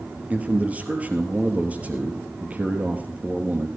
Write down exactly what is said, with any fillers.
And from the description of one of those two who carried off the poor woman,